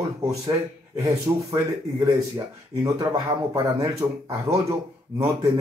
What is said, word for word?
José Jesús Félix Iglesia y no trabajamos para Nelson Arroyo, no tenemos